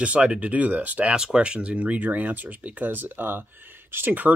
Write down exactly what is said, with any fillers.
decided to do this, to ask questions and read your answers, because uh, just encourage